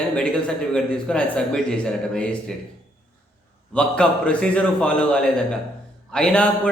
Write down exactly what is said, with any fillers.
Medical certificate తీసుకొని అది submit చేశారట మేజిస్ట్రేట్కి. ఒక్క ప్రొసీజర్ ఫాలో కాలేదట. అయినా కూడా